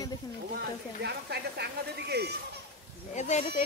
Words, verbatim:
দেখেন